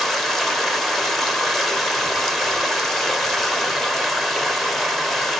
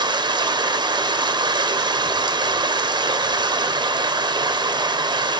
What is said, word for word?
(no speech)